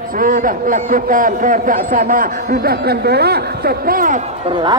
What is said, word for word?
sudah melakukan kerjasama, pindahkan bola cepat berlaku.